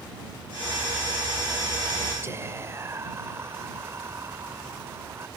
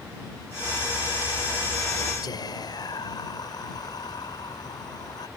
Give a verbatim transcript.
Der